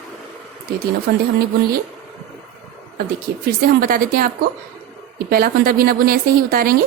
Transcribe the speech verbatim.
तो ये तीनों फंदे हमने बुन लिए। अब देखिए फिर से हम बता देते हैं आपको, ये पहला फंदा बिना बुने ऐसे ही उतारेंगे,